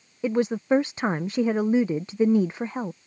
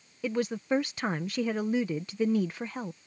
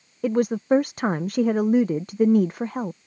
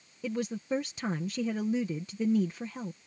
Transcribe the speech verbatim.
It was the first time she had alluded to the need for help.